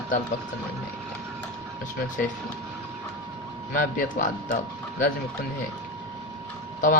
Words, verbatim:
الضرب أكتر من هيك، مش من شايفين ما بيطلع الضرب، لازم يكون هيك. طبعا